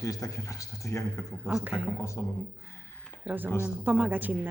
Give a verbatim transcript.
Gdzieś takie warsztaty, ja bym po prostu okay. taką osobą. Rozumiem, po prostu, pomagać tak. innym.